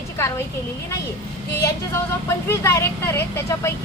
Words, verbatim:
कारवाई केलेली नाहीये की यांचे जवळजवळ पंचवीस डायरेक्टर आहेत, त्याच्यापैकी